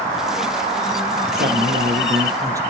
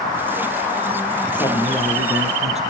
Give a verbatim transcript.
Tamam, yani bu da